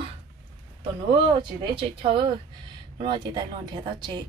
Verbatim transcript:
tụi nó chỉ để chơi chơi nó chỉ tại lon thì tao chỉ